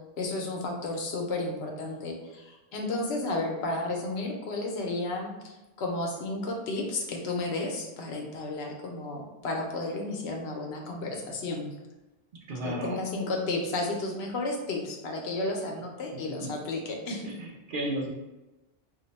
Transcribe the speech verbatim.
Eso es un factor súper importante. Entonces, a ver, para resumir, ¿cuáles serían como cinco tips que tú me des para entablar como, para poder iniciar una buena conversación? Que tengas Claro, cinco tips, así tus mejores tips para que yo los anote y los aplique. qué lindo.